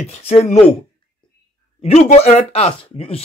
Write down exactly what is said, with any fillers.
Say no. You go and ask. You